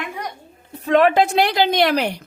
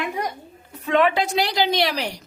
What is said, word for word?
Floor touch नहीं करनी है हमें।